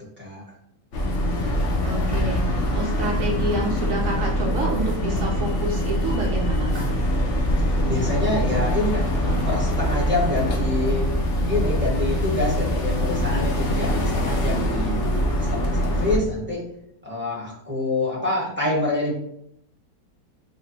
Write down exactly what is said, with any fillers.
Oke, kalau strategi yang sudah kakak coba untuk bisa fokus itu bagaimana kak? Biasanya ya ini per setengah jam ganti ini ganti tugas ya kayak perusahaan itu ya setengah jam di customer service nanti uh, aku apa timernya di